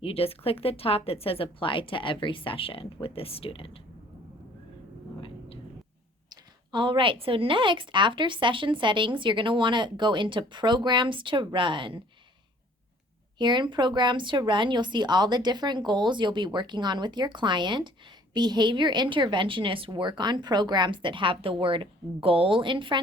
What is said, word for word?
you just click the top that says apply to every session with this student. All right. All right, so next, after session settings, you're going to want to go into programs to run. Here in programs to run, you'll see all the different goals you'll be working on with your client. Behavior interventionists work on programs that have the word goal in front